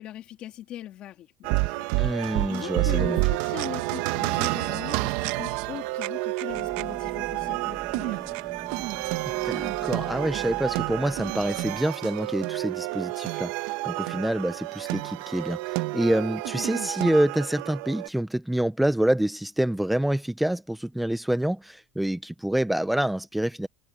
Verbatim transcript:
Leur efficacité, elle varie. Mmh, je vois, c'est le même. D'accord. Ah ouais, je savais pas, parce que pour moi, ça me paraissait bien finalement qu'il y avait tous ces dispositifs-là. Donc au final, bah, c'est plus l'équipe qui est bien. Et euh, tu sais si euh, tu as certains pays qui ont peut-être mis en place voilà, des systèmes vraiment efficaces pour soutenir les soignants euh, et qui pourraient bah, voilà, inspirer finalement